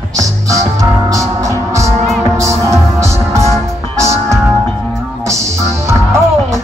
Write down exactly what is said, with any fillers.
(no speech)